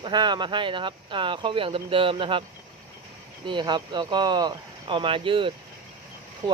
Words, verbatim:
ห้ามาให้นะครับอ่าข้อเหวี่ยงเดิมๆนะครับนี่ครับแล้วก็เอามายืด